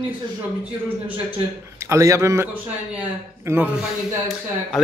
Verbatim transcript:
Nie chcesz robić i różnych rzeczy. Ale ja bym... Koszenie, no, malowanie desek. Ale